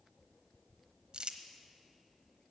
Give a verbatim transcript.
(no speech)